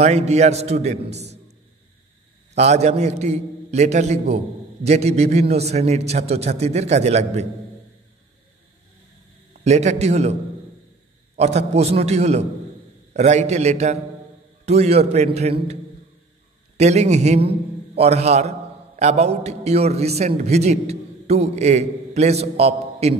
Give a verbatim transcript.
My dear students, আজ আমি একটি লেটার লিখব যেটি বিভিন্ন শ্রেণীর ছাত্রছাত্রীদের কাজে লাগবে। লেটারটি হলো অর্থাৎ প্রশ্নটি হলো, write a letter to your pen friend telling him or her about your recent visit to a place of interest.